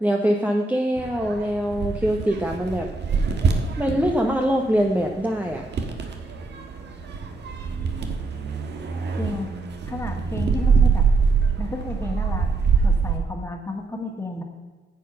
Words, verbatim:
แนวไปฟังแก้วแนวเคียวติกอะมันแบบมันไม่สามารถลอกเลียนแบบได้อะจริงขนาดเพลงที่ไม่ใช่แบบมันก็เป็นเพลงน่ารักสดใสความรักนะมันก็มีเพลงแบบ